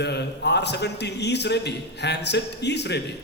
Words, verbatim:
The R seventeen is ready, handset is ready.